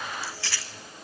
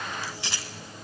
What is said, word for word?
(no speech)